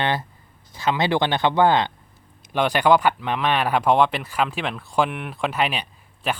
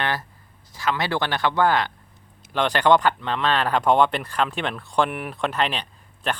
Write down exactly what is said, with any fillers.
ทำให้ดูกันนะครับว่าเราใช้คำว่าผัดมาม่านะครับเพราะว่าเป็นคำที่เหมือนคนคนไทยเนี่ยจะ